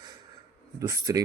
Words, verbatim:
दुसरी